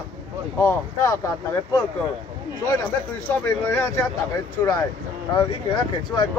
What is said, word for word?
哦，大大大家报告，所以若要开说明会，遐请大家出来，呃，已经遐摕出来讲。